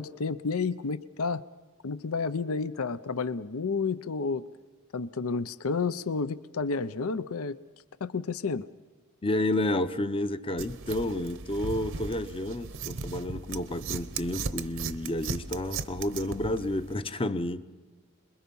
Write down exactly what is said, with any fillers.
Quanto tempo? E aí, como é que tá? Como que vai a vida aí? Tá trabalhando muito? Ou tá, tá dando um descanso? Eu vi que tu tá viajando. O é, que tá acontecendo? E aí, Léo, firmeza, cara? Então, eu tô, tô viajando, tô trabalhando com meu pai por um tempo e, a gente tá, tá rodando o Brasil aí praticamente.